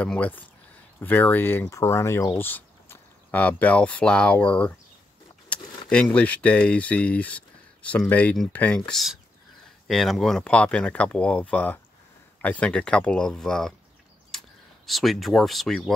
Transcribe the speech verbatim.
with varying perennials, uh, bellflower, English daisies, some maiden pinks, and I'm going to pop in a couple of, uh, I think a couple of uh, sweet dwarf sweet